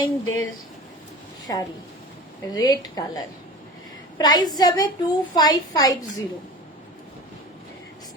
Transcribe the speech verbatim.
দের sari red colour, price যাবে two five five zero.